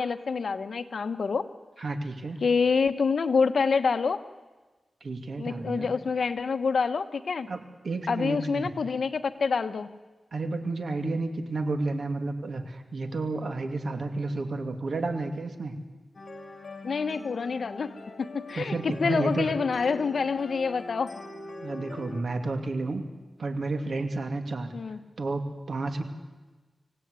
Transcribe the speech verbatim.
अलग से मिला देना। एक काम करो, हाँ ठीक है, कि तुम ना गुड़ पहले डालो, ठीक है, उसमें ग्राइंडर में गुड़ डालो, ठीक है। अब एक अभी उसमें ना पुदीने के पत्ते डाल दो। अरे बट मुझे आइडिया नहीं कितना गुड़ लेना है, मतलब ये तो ये आधा किलो से ऊपर होगा, पूरा डालना है क्या इसमें? नहीं नहीं पूरा नहीं डालना। कितने लोगों के लिए बना रहे हो तुम, पहले मुझे ये बताओ। देखो मैं तो अकेले हूँ, बट मेरे फ्रेंड्स आ रहे हैं चार, तो पाँच